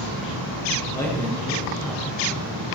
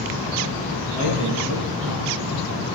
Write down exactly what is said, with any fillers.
Right?